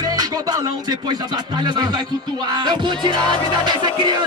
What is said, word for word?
Igual balão, depois da batalha nós vai flutuar. Eu vou tirar a vida dessa criança.